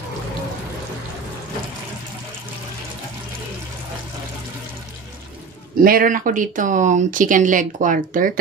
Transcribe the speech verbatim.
Meron ako ditong chicken leg quarter.